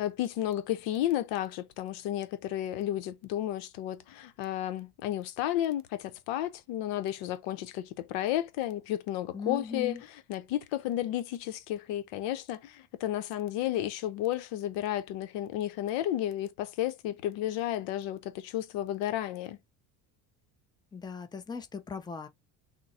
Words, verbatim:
э, пить много кофеина также, потому что некоторые люди думают, что вот э, они устали, хотят спать, но надо еще закончить какие-то проекты, они пьют много кофе, Мгм. напитков энергетических, и, конечно, это на самом деле еще больше забирает у них, эн- у них энергию и впоследствии приближает даже вот это чувство выгорания. Да, ты знаешь, ты права.